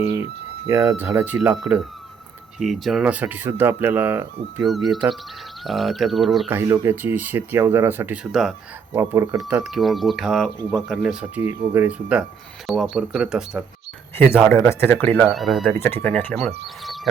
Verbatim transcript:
या झाडाची लाकडं ही जळणासाठी सुद्धा आपल्याला उपयोगी येतात. त्याचबरोबर काही लोक याची शेती अवजारासाठी सुद्धा वापर करतात किंवा गोठा उभा करण्यासाठी वगैरे सुद्धा वापर करत असतात. हे झाड रस्त्याच्या कडेला रहदारीच्या ठिकाणी असल्यामुळं